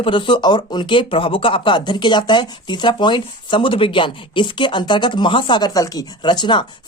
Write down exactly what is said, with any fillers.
प्रदेशों और उनके प्रभावों का आपका अध्ययन किया जाता है। तीसरा पॉइंट समुद्र विज्ञान, इसके अंतर्गत महासागर तल की रचना,